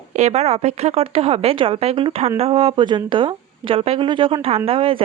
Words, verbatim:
এবার অপেক্ষা করতে হবে জলপাইগুলো ঠান্ডা হওয়া পর্যন্ত। জলপাইগুলো যখন ঠান্ডা হয়ে যায়